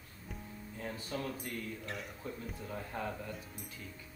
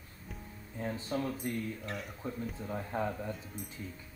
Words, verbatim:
and some of the uh, equipment that I have at the boutique.